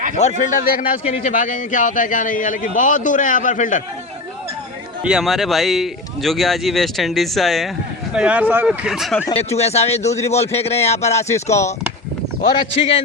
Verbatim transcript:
और फिल्टर देखना है, उसके नीचे भागेंगे क्या होता है क्या नहीं है, लेकिन बहुत दूर है यहाँ पर फिल्टर। ये हमारे भाई जो कि आज ही वेस्ट इंडीज से आए हैं यार साहब, देख चुके हैं साहब। दूसरी बॉल फेंक रहे हैं यहाँ पर आशीष को, और अच्छी गेंद